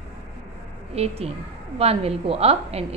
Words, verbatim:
eighteen. one will go up and